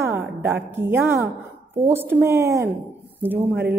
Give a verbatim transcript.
डाकिया, पोस्टमैन जो हमारे लिए